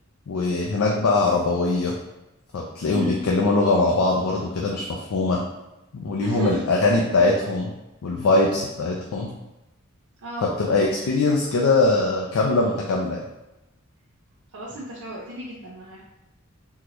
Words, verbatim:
وهناك بقى عربوية، فبتلاقيهم بيتكلموا لغة مع بعض برضه كده مش مفهومة، وليهم الأغاني بتاعتهم والفايبس بتاعتهم، اه. فبتبقى اكسبيرينس كده كاملة متكاملة. خلاص انت شوقتني جدا، انا